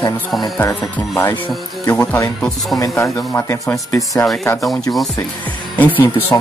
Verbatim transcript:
aí nos comentários aqui embaixo, que eu vou estar lendo todos os comentários, dando uma atenção especial a cada um de vocês. Enfim, pessoal,